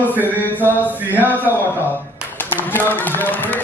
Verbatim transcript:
सेनेचा सिंहाचा वाटा तुमच्या विजयामध्ये